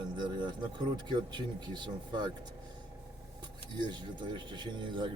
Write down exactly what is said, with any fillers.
No krótkie odcinki są fakt. Jeśli to jeszcze się nie